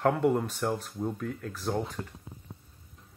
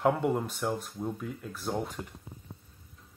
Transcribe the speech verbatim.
humble themselves will be exalted.